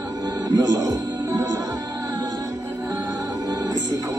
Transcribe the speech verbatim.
Mellow. Mellow.